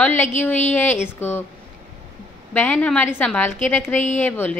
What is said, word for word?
और लगी हुई है, इसको बहन हमारी संभाल के रख रही है। बोल रही